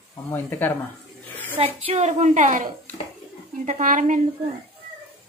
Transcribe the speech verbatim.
అమ్మో ఇంత కారమా? సచ్చి ఊరుకుంటారు. ఇంత కారం ఎందుకు?